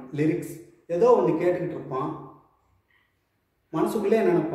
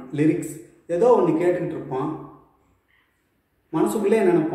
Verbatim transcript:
Lyrics ஏதோ ஒன்று கேட்டுக்கிட்டு இருப்பான். மனசுக்குள்ளே நினைப்பான்,